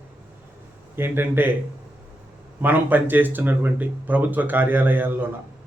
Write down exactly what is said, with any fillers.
ఏంటంటే మనం పనిచేస్తున్నటువంటి ప్రభుత్వ కార్యాలయాల్లోన